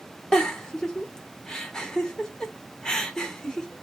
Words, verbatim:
(no speech)